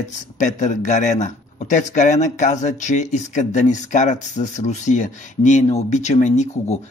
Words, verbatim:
отец Петър Гарена. Отец Гарена каза, че искат да ни скарат с Русия. Ние не обичаме никого.